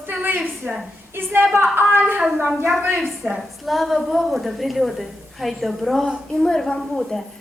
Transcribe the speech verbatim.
Стелився, і з неба ангел нам явився. Слава Богу, добрі люди, хай добро і мир вам буде.